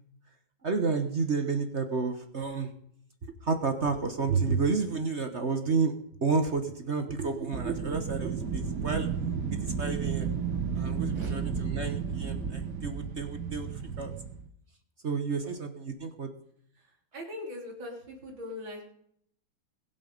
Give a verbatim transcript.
I don't gonna give them any type of um heart attack or something because these people knew that I was doing one forty to go and pick up woman at the other side of this place while it is five a m and I'm going to be driving till nine p m. Like they would they would they would freak out. So you were saying something, you think what? I think it's because people don't like